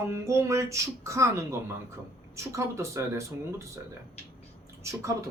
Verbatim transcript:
성공을 축하하는 것만큼, 축하부터 써야 돼, 성공부터 써야 돼. 축하부터